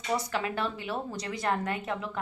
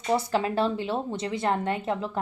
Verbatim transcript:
course comment down below, मुझे भी जानना है कि आप लोग